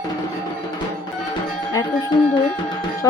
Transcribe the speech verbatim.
এত সুন্দর